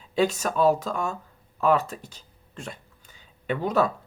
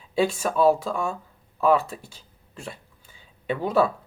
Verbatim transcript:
Eksi altı a artı iki. Güzel. E buradan